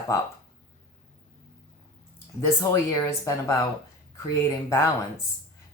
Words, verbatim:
up. This whole year has been about creating balance